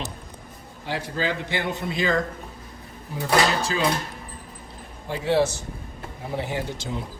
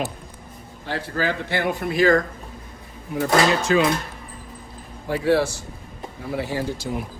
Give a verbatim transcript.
I have to grab the panel from here. I'm going to bring it to him like this. I'm going to hand it to him.